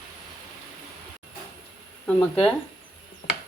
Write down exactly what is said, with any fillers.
നമുക്ക്